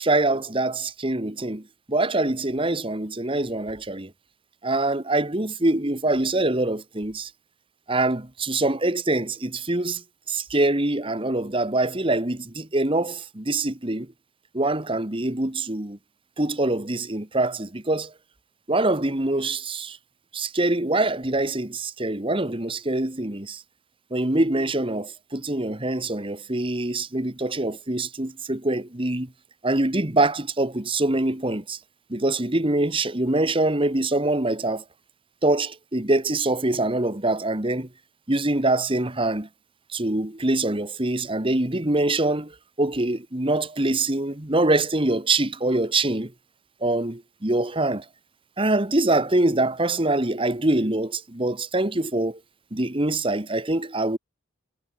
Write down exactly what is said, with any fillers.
try out that skin routine. But actually, it's a nice one. It's a nice one actually, and I do feel. In fact, you said a lot of things, and to some extent, it feels scary and all of that. But I feel like with the, enough discipline, one can be able to put all of this in practice because one of the most scary, why did I say it's scary? One of the most scary thing is when you made mention of putting your hands on your face, maybe touching your face too frequently, and you did back it up with so many points because you did mention you mentioned maybe someone might have touched a dirty surface and all of that, and then using that same hand to place on your face, and then you did mention okay, not placing, not resting your cheek or your chin on your hand. And these are things that personally I do a lot, but thank you for the insight. I think I will